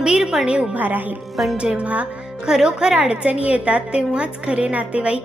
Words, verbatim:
खंबीरपणे उभा राहील. पण जेव्हा खरोखर अडचणी येतात तेव्हाच खरे नातेवाईक